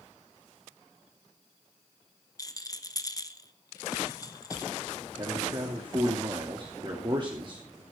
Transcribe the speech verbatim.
Having traveled forty miles, their horses,